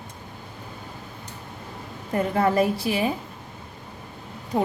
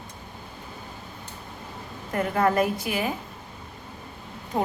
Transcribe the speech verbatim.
तर घालायची आहे.